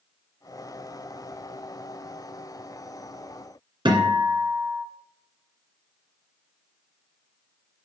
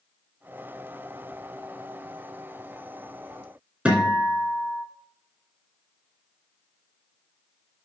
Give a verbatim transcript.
(no speech)